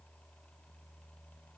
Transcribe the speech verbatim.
(no speech)